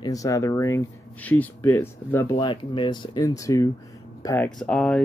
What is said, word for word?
inside the ring. She spits the black mist into Pac's eyes.